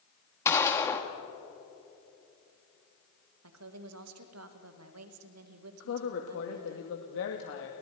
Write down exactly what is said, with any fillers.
My clothing was all stripped off above my waist, and then he whipped me to Clover the bottom of reported the that you bed. looked very tired.